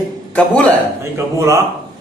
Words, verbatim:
कबूल है भाई, कबूल।